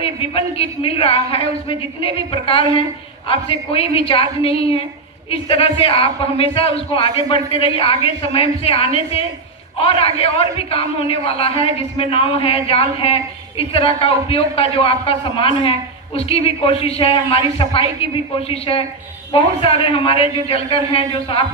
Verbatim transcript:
Weapon kit मिल रहा है, उसमें जितने भी प्रकार हैं आपसे कोई भी चार्ज नहीं है। इस तरह से आप हमेशा उसको आगे बढ़ते रहिए। आगे समय से आने से और आगे और भी काम होने वाला है, जिसमें नाव है, जाल है, इस तरह का उपयोग का जो आपका सामान है उसकी भी कोशिश है, हमारी सफाई की भी कोशिश है। बहुत सारे हमारे जो जलकर हैं जो साफ